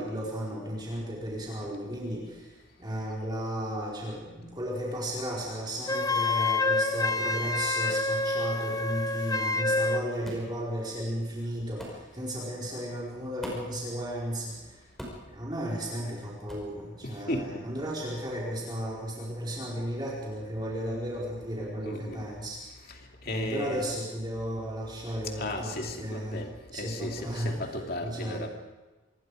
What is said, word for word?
lo fanno principalmente per i saldi, quindi eh, la, cioè, quello che passerà sarà sempre questo progresso sfacciato, continuo, questa voglia di evolversi all'infinito senza pensare in alcun modo alle conseguenze. A me onestamente fa paura, cioè andrò a cercare questa, questa persona che mi ha detto perché voglio davvero capire quello che pensi. E... però adesso ti devo lasciare. Ah sì sì, va bene, eh sì, si è fatto tardi, vero?